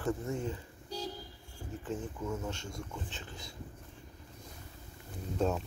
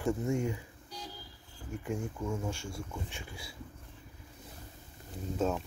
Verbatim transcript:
выходные и каникулы наши закончились. Да.